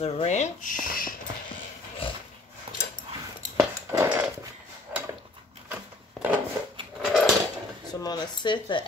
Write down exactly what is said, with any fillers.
the wrench. So I'm going to set the